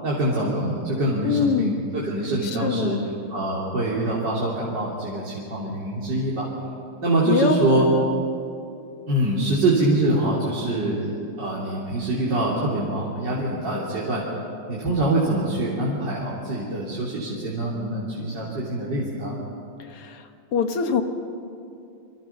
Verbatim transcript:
那更糟糕了，就更容易生病，嗯，这可能是你当时，是的。呃，会遇到发烧感冒这个情况的原因之一吧。那么就也有可是说能。嗯，时至今日哈，就是，呃，你平时遇到特别忙、压力很大的阶段，你通常会怎么去安排好自己的休息时间呢？能不能举一下最近的例子呢？我自从